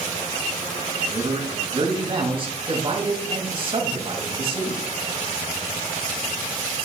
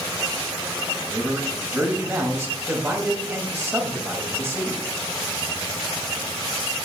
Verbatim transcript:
River dirty canals divided and subdivided the city.